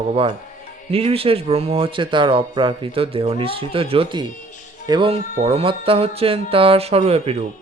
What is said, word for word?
ভগবান নির্বিশেষ ব্রহ্ম হচ্ছে তার অপ্রাকৃত দেহনিঃসৃত জ্যোতি এবং পরমাত্মা হচ্ছেন তার সর্বব্যাপী রূপ।